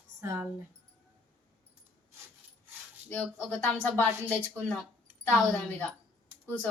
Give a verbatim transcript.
ఒక Thums up bottle తెచ్చుకుందాం, తాగుదాం ఇక.